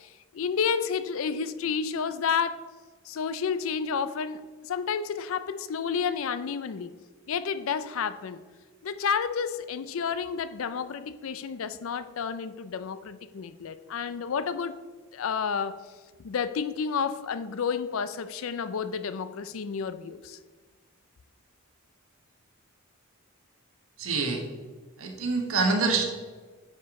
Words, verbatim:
Indian hit- history shows that social change often, sometimes it happens slowly and unevenly, yet it does happen. The challenge is ensuring that democratic patient does not turn into democratic neglect. And what about uh, the thinking of and growing perception about the democracy in your views? See, I think another